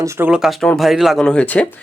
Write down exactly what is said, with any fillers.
ট্রানজিস্টরগুলো customer ভাইয়েরই লাগানো হয়েছে।